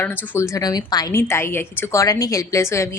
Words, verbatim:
কারণ হচ্ছে ফুল যেন আমি পাইনি, তাই আর কিছু করার নেই, হেল্পলেস হয়ে আমি